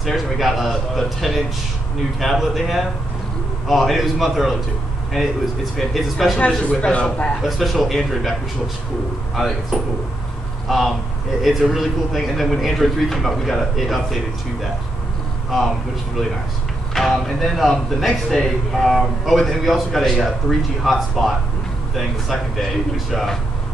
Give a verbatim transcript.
and we got uh, the ten inch new tablet they have, uh, and it was a month early too. And it was it's it's a special edition with special uh, a special Android back, which looks cool. I think it's cool. Um, it, it's a really cool thing. And then when Android three came out, we got a, it updated to that, um, which is really nice. Um, and then um, the next day, um, oh, and then we also got a uh, three G hotspot thing the second day, which. Uh,